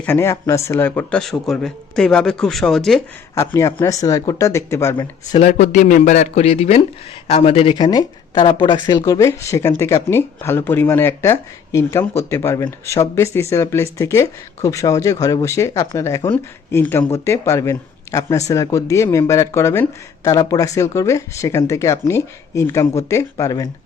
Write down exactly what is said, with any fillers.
এখানে আপনার সেলার কোডটা শো করবে। তো এইভাবে খুব সহজে আপনি আপনার সেলার কোডটা দেখতে পারবেন। সেলার কোড দিয়ে মেম্বার অ্যাড করিয়ে দিবেন। আমাদের এখানে তারা প্রোডাক্ট সেল করবে, সেখান থেকে আপনি ভালো পরিমাণে একটা ইনকাম করতে পারবেন। সব বেস্ট রিসেলার প্লেস থেকে খুব সহজে ঘরে বসে আপনারা এখন ইনকাম করতে পারবেন। আপনার সেলার কোড দিয়ে মেম্বার অ্যাড করাবেন, তারা প্রোডাক্ট সেল করবে, সেখান থেকে আপনি ইনকাম করতে পারবেন।